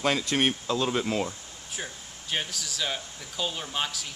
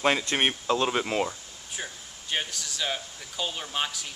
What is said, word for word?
Explain it to me a little bit more. Sure. Jared, this is uh, the Kohler Moxie